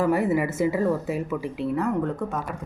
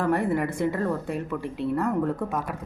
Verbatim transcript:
மாதிரி இந்த நடு சென்டரில் ஒரு தையல் போட்டுக்கிட்டிங்கன்னா உங்களுக்கு பார்க்குறதுக்கு